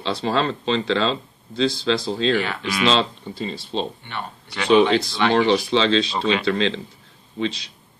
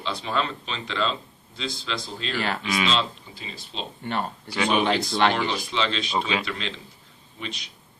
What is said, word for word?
As Mohammed pointed out, this vessel here yeah. is mm. not continuous flow. No. It's so more like it's sluggish. more sluggish okay. to intermittent, which